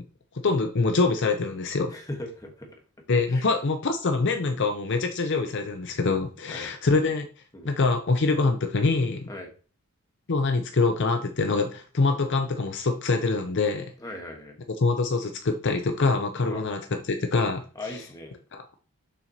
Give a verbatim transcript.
ほとんどもう常備されてるんですよ。で、もうパ、もうパスタの麺なんかはもうめちゃくちゃ常備されてるんですけど、それで、なんかお昼ご飯とかに、はい。今日何作ろうかなって言ってるのが、トマト缶とかもストックされてるので、はいはいはい。なんかトマトソース作ったりとか、まあ、カルボナーラ作ったりとか、あ、いいっすね。